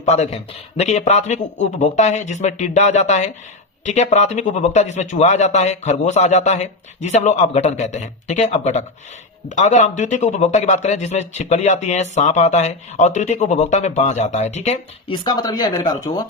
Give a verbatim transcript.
उत्पादक है। देखिए ये प्राथमिक उपभोक्ता है जिसमें टिड्डा आ जाता है, ठीक है, प्राथमिक उपभोक्ता जिसमें चूहा आ जाता है, खरगोश आ जाता है, जिसे हम लोग अपघटन कहते हैं, ठीक है, अपघटक। अगर हम द्वितीयक उपभोक्ता की बात करें जिसमें छिपकली आती है, सांप आता है, और तृतीयक उपभोक्ता में बाज आता है, ठीक है। इसका मतलब यह है मेरे प्यारे बच्चों